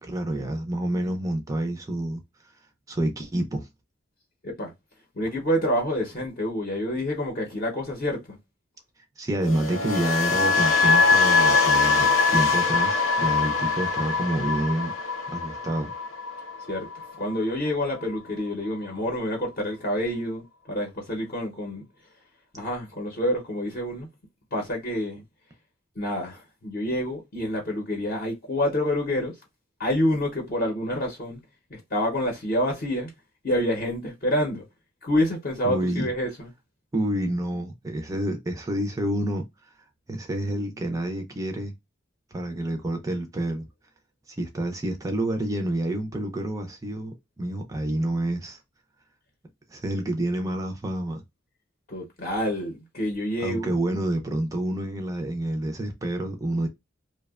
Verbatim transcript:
Claro, ya más o menos montó ahí su, su equipo. Epa, un equipo de trabajo decente, Hugo. Ya yo dije como que aquí la cosa es cierta. Sí, además de que ya era confianza de tiempo atrás, ya el tipo estaba como bien ajustado. Cierto. Cuando yo llego a la peluquería, yo le digo, mi amor, me voy a cortar el cabello para después salir con, con, ajá, con los suegros, como dice uno. Pasa que, nada, yo llego y en la peluquería hay cuatro peluqueros. Hay uno que por alguna razón estaba con la silla vacía y había gente esperando. ¿Qué hubieses pensado tú si ves Uy, eso? uy, no, ese, eso dice uno, ese es el que nadie quiere para que le corte el pelo. Si está, si está el lugar lleno y hay un peluquero vacío, mijo, ahí no es. Ese es el que tiene mala fama. Total, que yo Aunque llego. bueno, de pronto uno en la, en el desespero, uno